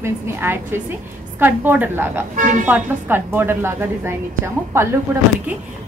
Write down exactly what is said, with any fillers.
Sequence ని add చేసి skirt border లాగా ఫ్రంట్ పార్ట్ లో స్కర్ట్ బోర్డర్ లాగా డిజైన్ ఇచ్చాము. పళ్ళు కూడా మనకి